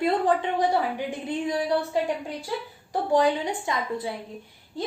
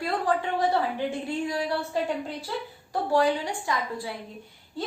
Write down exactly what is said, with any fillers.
Pure water होगा तो hundred degree होगा उसका टेम्परेचर, तो बॉयल होने स्टार्ट हो जाएंगे। ये